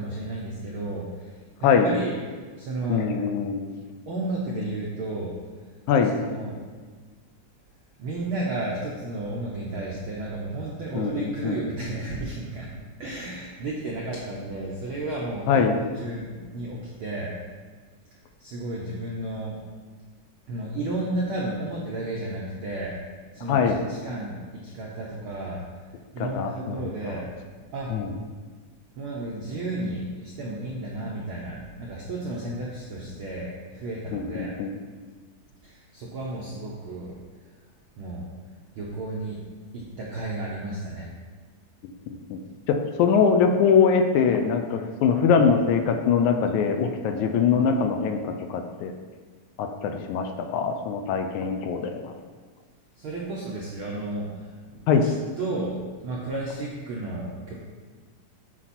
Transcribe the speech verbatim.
かもしれないんですけど、やっはい。うぱり、そーの、ん。音楽で言うと、はい。その、みんなが一つの音楽に対して、なんかもう本当にうん、音で食うよみたいな雰囲気ができてなかったんで、それがもうはい。途中に起きて、すごい自分の、もういろんな多分音楽だけじゃなくて、その価はい。値観、生き方とか、生きいろんなと方。なるころで、ほど。うあ、ん。もうなんか自由にしてもいいんだなみたいな、なんか一つの選択肢として増えたうん、うん、ので、うん。そこはもうすごく、もう旅行に行った甲斐がありましたね。じゃあ、その旅行を得て、なんか、その普段の生活の中で起きた自分の中の変化とかってあったりしましたか、その体験以降で。それこそですよ、あの、はい。ずっと、まあ、クラシックの曲